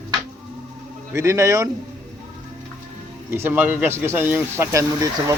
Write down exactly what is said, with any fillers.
Pwede na yun. Isa magagasgasan yung sasakyan mo dito sa baba.